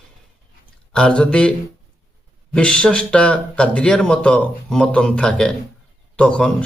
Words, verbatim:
আর যদি বিশ্বাসটা কাদরিয়ার মতো মতন থাকে তখন